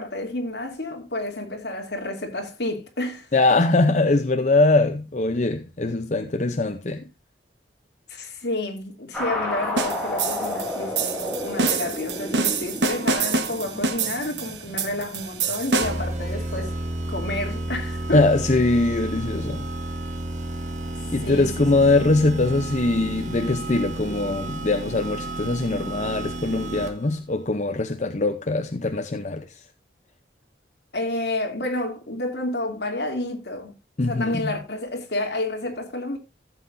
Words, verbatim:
parte del gimnasio, puedes empezar a hacer recetas fit. Ah, es verdad. Oye, eso está interesante. Sí, sí, a mí la verdad es que la cocina sí es como una terapia. O sea, si estoy estresada, me pongo a cocinar, como que me relajo un montón y aparte después comer. Ah, sí, delicioso. ¿Y tú eres Sí, sí, como de sí. recetas así, de qué estilo? Como, digamos, almuercitos así normales, colombianos, o como recetas locas, internacionales. Eh, bueno, de pronto variadito. O sea, también Ujú. la rece- es que hay recetas colombianas